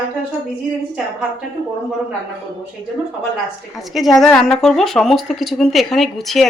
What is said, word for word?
সব ভিজিয়ে রেখেছি, ভাতটা একটু গরম গরম রান্না করবো, সেই জন্য সবার লাস্টে আজকে যা যা রান্না করবো সমস্ত কিছু কিন্তু এখানে গুছিয়ে